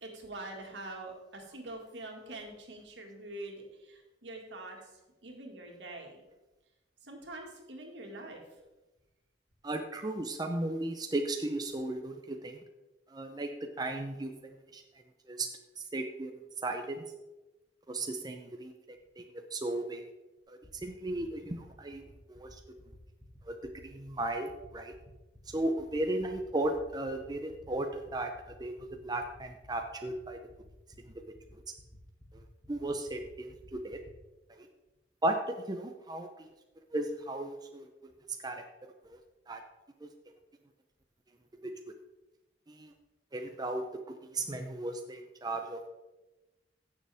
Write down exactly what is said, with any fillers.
it's wild how a single film can change your mood, your thoughts, even your day. Sometimes even your life. Uh, true, some movies sticks to your soul, don't you think? Uh, like the kind you finish and just sit there in silence, processing, reflecting, absorbing. Uh, recently, uh, you know, I watched the movie, uh, The Green Mile, right? So, wherein I thought, uh, wherein thought that uh, there was a black man captured by the police individuals uh, who was sentenced to death, right? But you know how peaceful his, how soulful his character was, that he was helping the individual. He helped out the policeman who was there in charge of